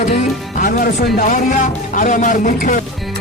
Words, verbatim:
আনোয়ার হোসেন ডাওয়ারিয়া আর আমার মুখ্য